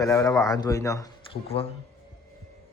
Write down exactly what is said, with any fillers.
પહેલાં પહેલાં વાહન ધોઈને સૂકવા